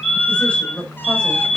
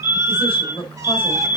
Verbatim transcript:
The physician looked puzzled.